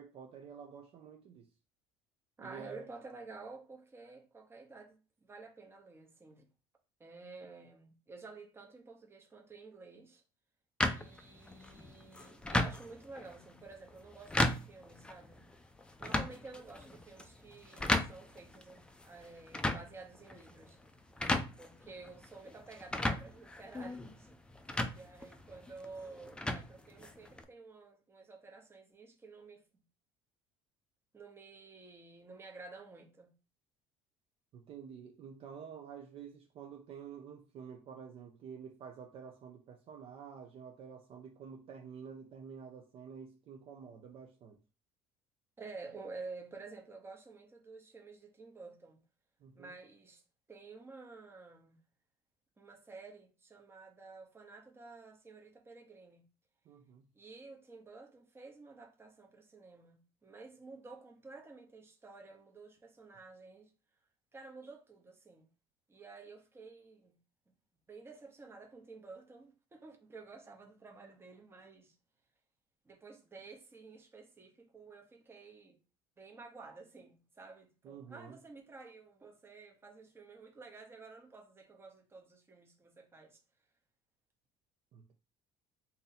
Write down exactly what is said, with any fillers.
Harry Potter e ela gosta muito disso. Ah, e Harry é... Potter é legal porque qualquer idade vale a pena ler, assim. É... Eu já li tanto em português quanto em inglês. E eu acho muito legal, assim. Por exemplo, eu não gosto de filmes, sabe? Normalmente eu não gosto de filmes que são feitos é, baseados em livros. Porque eu sou muito apegada a livros literários. E aí, quando eu... Porque sempre tem uma, umas alteraçõezinhas que não me... Não me, não me agradam muito. Entendi. Então, às vezes, quando tem um filme, por exemplo, que ele faz alteração do personagem, alteração de como termina determinada cena, isso te incomoda bastante. É, é, por exemplo, eu gosto muito dos filmes de Tim Burton, uhum. mas tem uma, uma série chamada O Orfanato da Senhorita Peregrine. Uhum. E o Tim Burton fez uma adaptação para o cinema, mas mudou completamente a história, mudou os personagens, cara, mudou tudo, assim. E aí eu fiquei bem decepcionada com o Tim Burton, porque eu gostava do trabalho dele, mas depois desse em específico eu fiquei bem magoada, assim, sabe? Tipo, uhum. ah, você me traiu, você faz uns filmes muito legais e agora eu não posso dizer que eu gosto de todos os filmes que você faz.